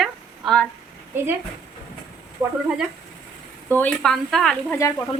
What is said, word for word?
আর এই যে পটল ভাজা। তো এই পান্তা আলু ভাজা আর পটল